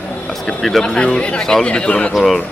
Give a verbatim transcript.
আজকে পিডব্লিউর চাউল বিতরণ করার